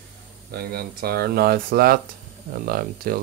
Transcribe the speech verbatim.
laying the entire knife flat, and I'm tilting